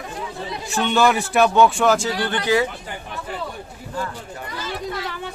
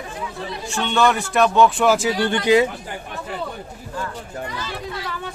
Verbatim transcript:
সুন্দর স্টাফ বক্সও আছে দুদিকে।